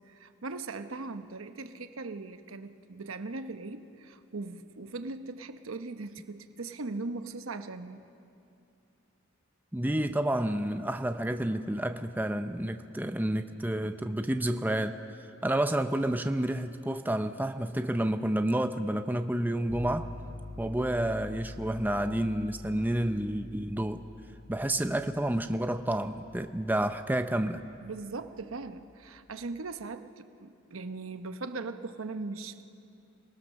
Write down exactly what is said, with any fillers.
مرة سألتها عن طريقة الكيكة اللي كانت بتعملها في العيد، وف- وفضلت تضحك تقولي ده انت كنت بتصحي من النوم مخصوص عشان. دي طبعا من احلى الحاجات اللي في الاكل فعلا، انك ت... انك ت... تربطيه بذكريات. انا مثلا كل ما اشم ريحه كفته على الفحم افتكر لما كنا بنقعد في البلكونه كل يوم جمعه، وابويا يشوي واحنا قاعدين مستنيين الدور. بحس الاكل طبعا مش مجرد طعم، ده ده حكايه كامله. بالظبط فعلا. عشان كده ساعات يعني بفضل اطبخ وانا مش